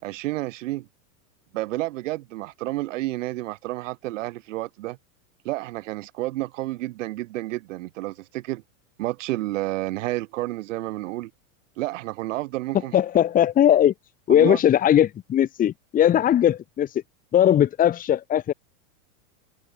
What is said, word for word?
عشرين عشرين. ب- لا بجد، مع احترامي لأي نادي، مع احترامي حتى الأهلي في الوقت ده، لا احنا كان سكوادنا قوي جدا جدا جدا. انت لو تفتكر ماتش ال- نهائي القرن زي ما بنقول، لا احنا كنا افضل منكم في. ويا والله. باشا دي حاجه تتنسي، يا ده حاجه تتنسي. ضربه قفشه في اخر